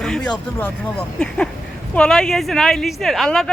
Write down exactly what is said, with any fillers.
Yaptım rahatıma bak. Kolay gelsin, hayırlı işler. Allah